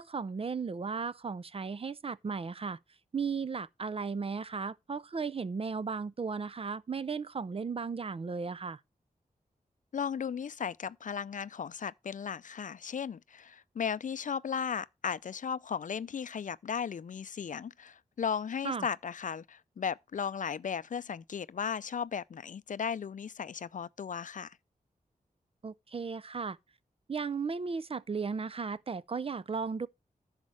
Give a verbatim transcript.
ของเล่นหรือว่าของใช้ให้สัตว์ใหม่อะค่ะมีหลักอะไรไหมอะคะเพราะเคยเห็นแมวบางตัวนะคะไม่เล่นของเล่นบางอย่างเลยอะค่ะลองดูนิสัยกับพลังงานของสัตว์เป็นหลักค่ะ เช่น แมวที่ชอบล่าอาจจะชอบของเล่นที่ขยับได้หรือมีเสียง ลองให้ค่ะสัตว์อะค่ะแบบลองหลายแบบเพื่อสังเกตว่าชอบแบบไหนจะได้รู้นิสัยเฉพาะตัวค่ะ โอเคค่ะยังไม่มีสัตว์เลี้ยงนะคะแต่ก็อยากลองดู